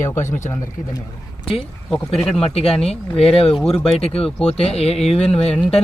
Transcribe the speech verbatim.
అవకాశం ఇచ్చిన అందరికీ ధన్యవాదాలు. ఒక పిరికెట్ మట్టి కానీ వేరే ఊరు బయటకు పోతే ఈవెన్ వెంటనే